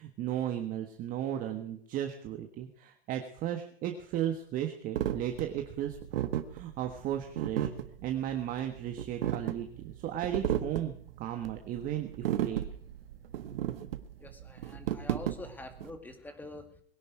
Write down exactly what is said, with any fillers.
No emails, no running, just waiting. At first, it feels wasted, later, it feels uh, forced rest, and my mind reset a little. So I reach home calmer, even if late. Yes, I, and I also have noticed that uh,